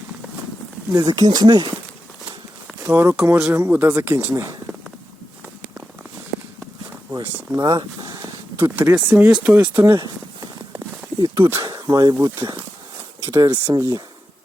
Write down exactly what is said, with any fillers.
не закінчений, того року може буде закінчений. Ось, на. Тут три сім'ї з тої сторони і тут має бути чотири сім'ї.